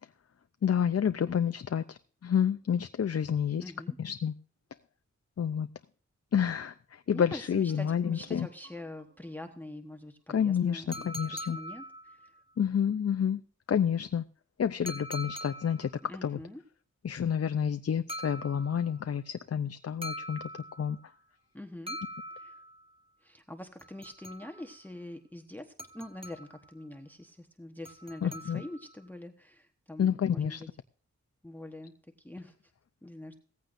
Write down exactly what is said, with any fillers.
Да, я люблю помечтать. Мгм. Мечты в жизни есть, Мгм. конечно. Вот. И Мне кажется, большие, и мечтать, мечтать маленькие. вообще приятно и, может быть, полезно. Конечно, конечно. Почему нет? Мгм, мгм. Конечно. Я вообще люблю помечтать. Знаете, это как-то вот Мгм. еще, наверное, из детства я была маленькая, я всегда мечтала о чем-то таком. Мгм. А у вас как-то мечты менялись э, из детства? Ну, наверное, как-то менялись, естественно. В детстве, наверное, Мгм. свои мечты были. Ну, Там, может конечно. быть, более такие, не знаю,